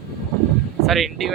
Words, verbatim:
సరే ఇంటికి